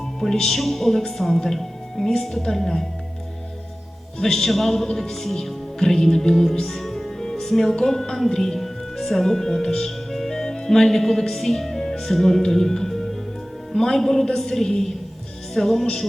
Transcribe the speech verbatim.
Поліщук Олександр, місто Тальне. Вищевалов Олексій, країна Білорусь. Смілков Андрій, село Оташ. Мельник Олексій, село Антонівка. Майборода Сергій, село Мошур.